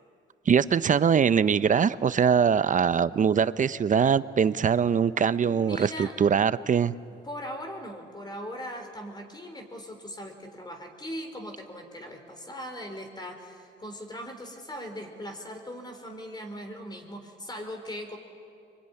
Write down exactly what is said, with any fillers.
¿Y has pensado en emigrar? O sea, a mudarte de ciudad, pensar en un cambio, reestructurarte. Mira, por ahora no, por ahora estamos aquí, mi esposo tú sabes que trabaja aquí, como te comenté la vez pasada, él está con su trabajo, entonces sabes, desplazar toda una familia no es lo mismo, salvo que